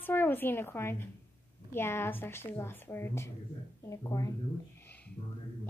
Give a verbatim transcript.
Last word was unicorn. Yeah, that's actually the last word. Unicorn.